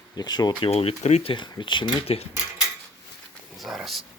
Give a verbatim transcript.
Якщо от його відкрити, відчинити, зараз